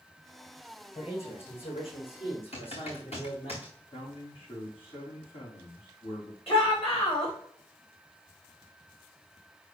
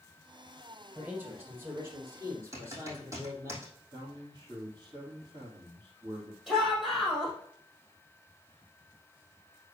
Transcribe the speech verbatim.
For interest, these original schemes were assigned to the world map. Founding showed seven fathoms where the... Come on!